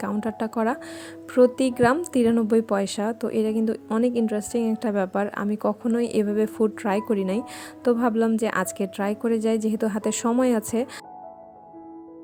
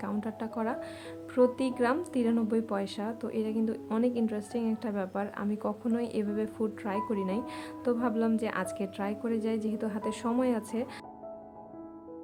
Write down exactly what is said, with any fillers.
কাউন্টারটা করা প্রতি গ্রাম তিরানব্বই পয়সা। তো এটা কিন্তু অনেক ইন্টারেস্টিং একটা ব্যাপার, আমি কখনোই এভাবে ফুড ট্রাই করি নাই, তো ভাবলাম যে আজকে ট্রাই করে যাই যেহেতু হাতে সময় আছে।